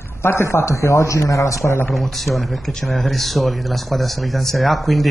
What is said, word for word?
A parte il fatto che oggi non era la squadra della promozione, perché ce n'era tre soli della squadra salita in Serie A, quindi